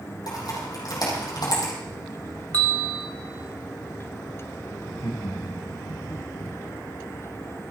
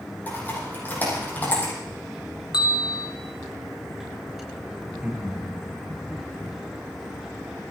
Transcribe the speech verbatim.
(no speech)